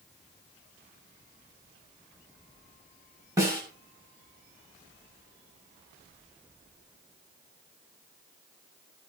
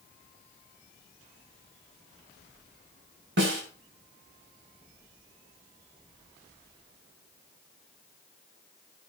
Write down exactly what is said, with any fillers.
(no speech)